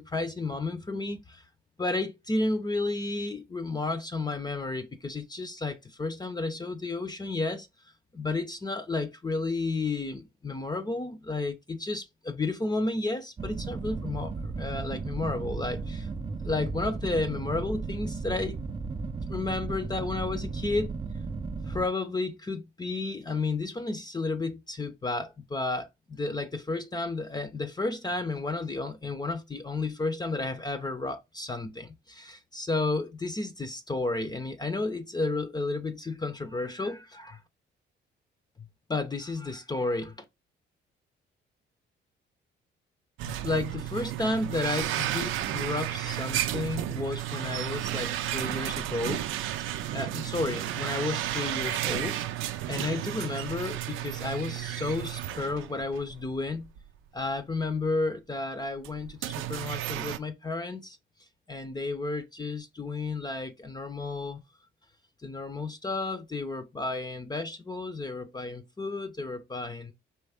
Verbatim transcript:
surprising moment for me, but I didn't really remarks on my memory because it's just like the first time that I saw the ocean, yes, but it's not like really memorable. Like it's just a beautiful moment, yes, but it's not really remo- uh, like memorable. Like like one of the memorable things that I remember that when I was a kid probably could be. I mean, this one is a little bit too bad, but the like the first time, that, uh, the first time and one of the on- and one of the only first time that I have ever robbed something. So this is the story, and I know it's a, a little bit too controversial, but this is the story. Like the first time that I did rob something was when I was like three years ago. Uh, sorry, when I was three years old, and I do remember because I was so scared of what I was doing. I remember that I went to the supermarket with my parents, and they were just doing like a normal the normal stuff. They were buying vegetables, they were buying food, they were buying